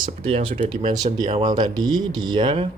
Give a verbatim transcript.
Seperti yang sudah dimention di awal tadi, dia